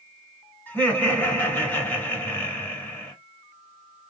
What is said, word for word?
(no speech)